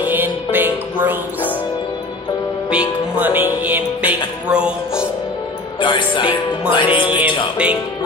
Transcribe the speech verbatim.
and bank rolls. Big money and bank rolls. Big money and bank rolls.